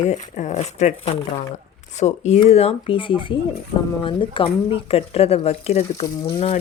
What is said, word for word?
Spread பண்ணுறாங்க. So இதுதான் BCG. நம்ம வந்து கம்பி கட்டுறதை வைக்கிறதுக்கு முன்னாடி